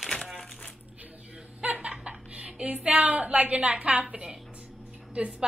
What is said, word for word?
It sounds like you're not confident. Despite